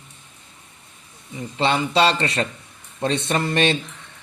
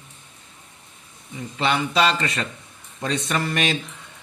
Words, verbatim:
क्लांता कृषक परिश्रम में